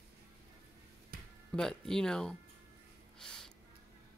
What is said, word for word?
But, you know,